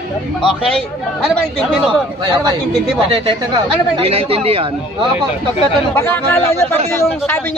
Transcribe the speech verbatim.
Okay? Ano ba intindi mo? Ano ba intindi mo? Ano ba intindi mo? Hindi naintindihan. Baka akala niya pati yung sabi niya.